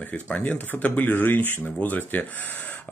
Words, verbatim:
респондентов это были женщины в возрасте